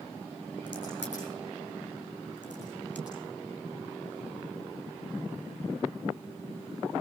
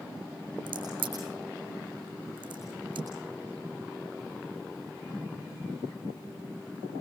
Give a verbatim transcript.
(no speech)